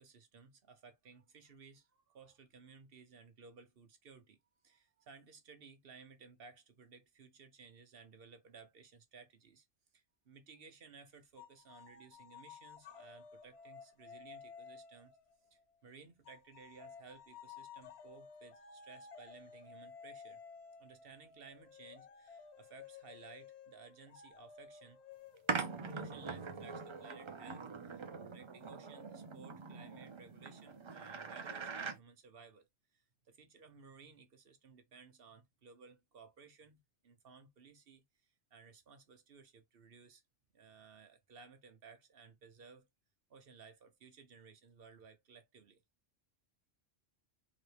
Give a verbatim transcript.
ecosystems, affecting fisheries, coastal communities, and global food security. Scientists study climate impacts to predict future changes and develop adaptation strategies. Mitigation efforts focus on reducing emissions and protecting resilient ecosystems. Marine protected areas help ecosystems cope with stress by limiting human pressure. Understanding climate change effects highlight the urgency of action. Ocean life reflects the planet's health. Protecting oceans support climate regulation and biodiversity and human survival. The future of marine ecosystem depends on global cooperation, informed policy, and responsible stewardship to reduce uh, climate impacts and preserve ocean life for future generations worldwide collectively.